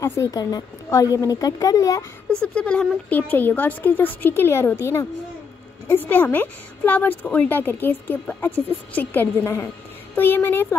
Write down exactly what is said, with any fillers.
ऐसे ही करना है। और ये मैंने कट कर लिया है। तो सबसे पहले हमें टेप चाहिए होगा और उसकी जो स्टिकी लेयर होती है ना, इस पर हमें फ्लावर्स को उल्टा करके इसके ऊपर अच्छे से स्टिक कर देना है। तो ये मैंने